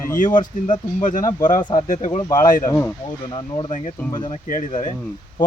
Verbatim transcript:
ಈ ವರ್ಷದಿಂದ ತುಂಬಾ ಜನ ಬರೋ ಸಾಧ್ಯತೆಗಳು ಬಹಳ ಇದಾವೆ. ಹೌದು, ನಾನು ನೋಡ್ದಂಗೆ ತುಂಬಾ ಜನ ಕೇಳಿದ್ದಾರೆ.